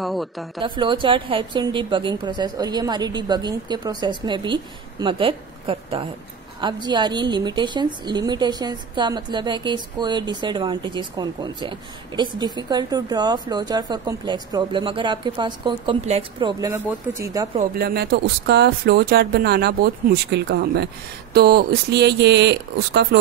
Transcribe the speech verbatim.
होता है। The flow chart helps in debugging process, और ये हमारी डिबगिंग के प्रोसेस में भी मदद करता है। अब जी आ रही है लिमिटेशंस। लिमिटेशंस का मतलब है कि इसको ये डिसएडवांटेजेस कौन कौन से हैं। It is difficult to draw flow chart for complex problem. अगर आपके पास कोई कॉम्प्लेक्स प्रॉब्लम है, बहुत पेचीदा प्रॉब्लम है, तो उसका फ्लो चार्ट बनाना बहुत मुश्किल काम है, तो इसलिए ये उसका फ्लो